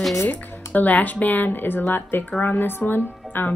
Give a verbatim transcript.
The lash band is a lot thicker on this one. Um,